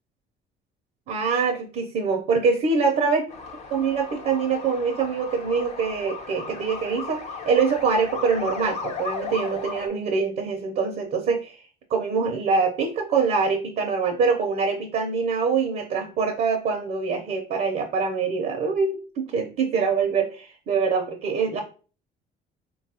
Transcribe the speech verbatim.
Ah, riquísimo. Porque sí, la otra vez comí la picandina con ese amigo que me dijo que, que, que te dije que hizo. Él lo hizo con arepa, pero normal, porque obviamente yo no tenía los ingredientes en ese entonces. Entonces comimos la pizca con la arepita normal, pero con una arepita andina, uy, me transporta cuando viajé para allá, para Mérida. Uy, que quisiera volver, de verdad, porque es la